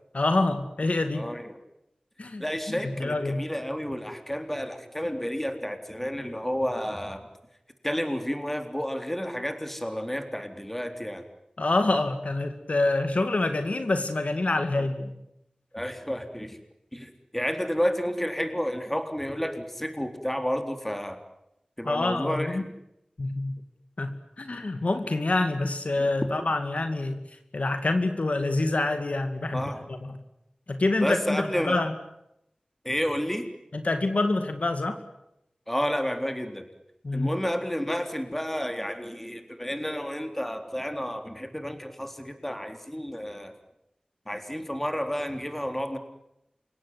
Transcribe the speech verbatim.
آه، هي دي. آه. لأ الشايب كانت جميلة جدًا. جميلة أوي، والأحكام بقى الأحكام البريئة بتاعة زمان اللي هو اتكلم وفيه مويه في بُقّك، غير الحاجات الشرانية بتاعة دلوقتي يعني. آه، كانت شغل مجانين، بس مجانين على الهادي. أيوه، أيوه. يعني أنت دلوقتي ممكن الحكم الحكم يقول لك امسكه وبتاع برضه، ف تبقى الموضوع آه. رخم. ممكن يعني، بس طبعًا يعني الأحكام دي بتبقى لذيذة عادي يعني باحبها آه. طبعًا. أكيد أنت بس كنت قبل ما بتحبها. إيه قُل لي؟ أنت أكيد برضه بتحبها صح؟ آه، لأ باحبها جدًا. المهم إمم. قبل ما أقفل بقى يعني بما إن أنا وأنت طلعنا بنحب بنك الحظ جدًا، عايزين عايزين في مرة بقى نجيبها ونقعد ن